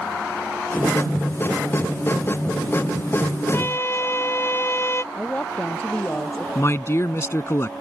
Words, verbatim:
I walked down to the yards. My dear Mister Collector.